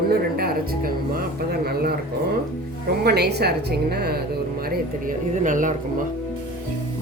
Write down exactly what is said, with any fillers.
ஒன்று ரெண்டு அரைச்சிக்கோங்கம்மா, அப்போ தான் நல்லாயிருக்கும். ரொம்ப நைஸாக அரைச்சிங்கன்னா அது ஒரு மாதிரி தெரியும். இது நல்லாயிருக்கும்மா.